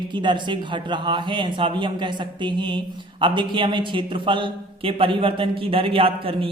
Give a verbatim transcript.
की दर से घट रहा है, ऐसा भी हम कह सकते हैं। अब देखिए हमें क्षेत्रफल के परिवर्तन की दर ज्ञात करनी